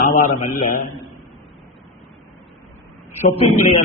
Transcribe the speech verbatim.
வியாபாரம் அல்ல, ஷாப்பிங்